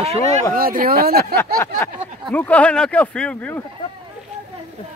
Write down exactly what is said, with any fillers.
Chuva. Adriana. Não corre não que eu filmo, viu?